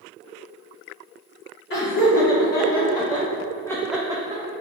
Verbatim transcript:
(no speech)